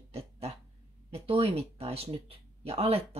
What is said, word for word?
että me toimittaisiin nyt ja alettaisiin